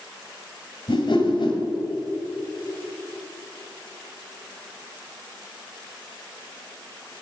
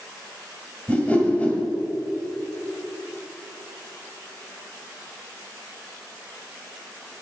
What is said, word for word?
(no speech)